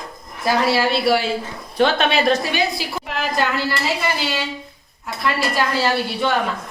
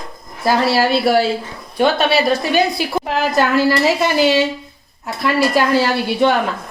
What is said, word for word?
ચાહણી આવી ગઈ. જો તમે દ્રષ્ટિબેન શીખો ચાહણીના નાખ્યા ને આ ખાંડની ચાહણી આવી ગઈ. જો આમાં